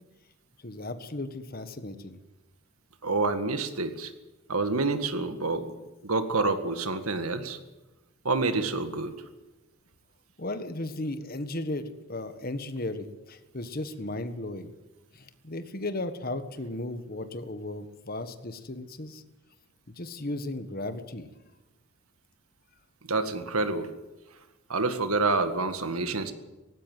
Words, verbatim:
It was absolutely fascinating. Oh, I missed it. I was meaning to, but got caught up with something else. What made it so good? Well, it was the engineer, uh, engineering. It was just mind blowing. They figured out how to move water over vast distances just using gravity. That's incredible. I always forget how advanced some Asian